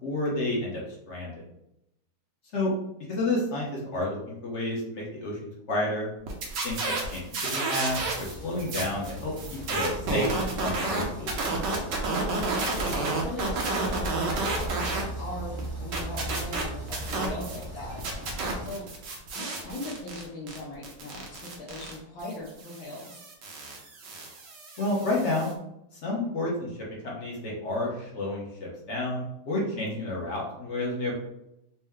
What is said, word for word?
or they end up stranded. So, because of this, scientists are looking for ways to make the oceans quieter. Things like changing shipping paths or slowing down to help keep whales safe from overpollution. Well, right now, some ports and shipping companies they are slowing ships down or changing their routes when whales near